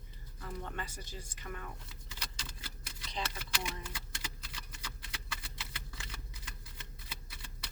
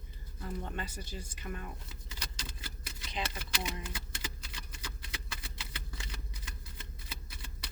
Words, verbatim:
um, what messages come out. Capricorn.